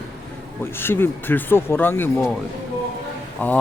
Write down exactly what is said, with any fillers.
뭐 십입 들소 호랑이 뭐 아